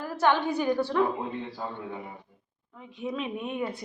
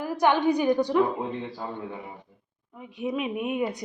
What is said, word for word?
চাল ভিজিয়ে রেখেছো না? ওইদিকে চাল ভেজানো আছে, ওই ঘেমে নিয়ে গেছে।